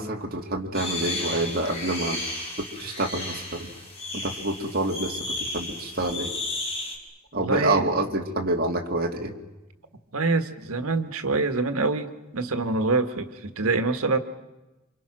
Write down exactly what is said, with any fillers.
مثلا كنت بتحب تعمل ايه وقاعد بقى قبل ما كنت بتشتغل مثلا وانت كنت طالب لسه كنت بتحب تشتغل ايه او ب- والله او قصدي بتحب يبقى عندك هوايات ايه؟ والله زمان شوية، زمان قوي، مثلا وأنا صغير في في ابتدائي مثلا